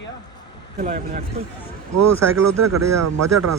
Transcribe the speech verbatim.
ਉਹ ਸਾਈਕਲ ਉਧਰ ਖੜੇ ਆ ਮਾਝਾ ਟਰਾਂਸ